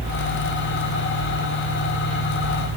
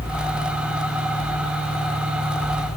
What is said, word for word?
(no speech)